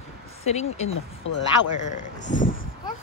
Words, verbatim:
Sitting in the flowers.